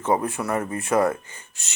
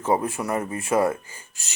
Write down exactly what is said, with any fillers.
গবেষণার বিষয়